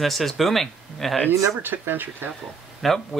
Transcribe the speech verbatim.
This is booming. Uh, and you never took venture capital. Nope.